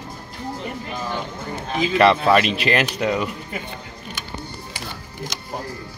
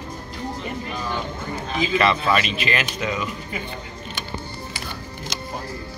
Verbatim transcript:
Got fighting chance though.